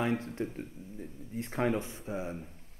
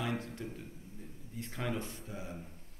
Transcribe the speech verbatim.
the, the, these kind of um,